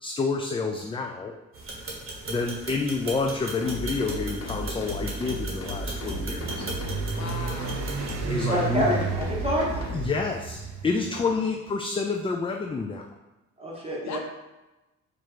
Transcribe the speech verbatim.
store sales now than any launch of any video game console I did in the last twenty years. He's like, yeah. Yes. It is twenty-eight percent of their revenue now. Oh, shit. Yeah.